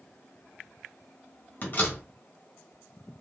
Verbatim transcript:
(no speech)